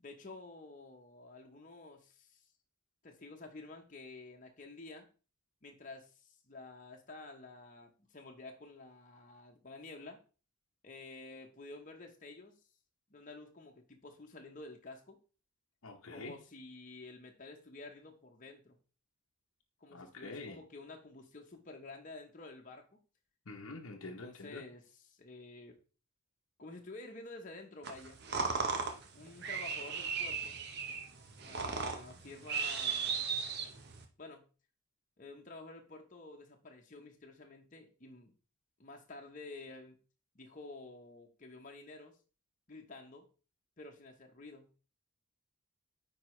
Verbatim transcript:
De hecho, algunos testigos afirman que en aquel día, mientras la, esta, la, se envolvía con la, con la niebla, eh, pudieron ver destellos de una luz como que tipo azul saliendo del casco, Ok, como si el metal estuviera ardiendo por dentro, como si ok. estuviese como que una combustión súper grande adentro del barco. Ujú, entiendo, entiendo. Entonces, eh, como si estuviera hirviendo desde adentro, vaya. Un trabajador del puerto ah, afirma, bueno, eh, un trabajador del puerto desapareció misteriosamente y m- más tarde eh, dijo que vio marineros gritando, pero sin hacer ruido.